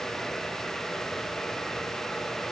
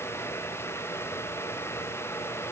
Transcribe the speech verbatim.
(no speech)